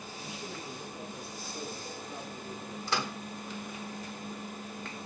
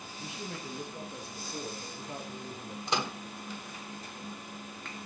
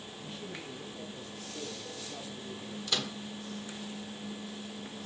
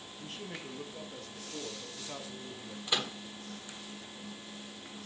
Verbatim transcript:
shoemaker looked up as the sailor sat on the roof.